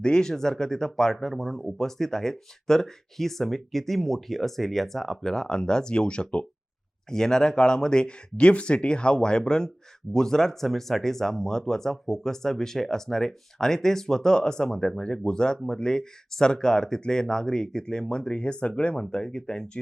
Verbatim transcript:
देश जर का तिथं पार्टनर म्हणून उपस्थित आहेत तर ही समिट किती मोठी असेल याचा आपल्याला अंदाज येऊ शकतो. येणाऱ्या काळामध्ये गिफ्ट सिटी हा व्हायब्रंट गुजरात समिटसाठीचा महत्त्वाचा फोकसचा विषय असणार आहे आणि ते स्वतः असं म्हणतात, म्हणजे गुजरातमधले सरकार, तिथले नागरिक, तिथले मंत्री हे सगळे म्हणतात की त्यांची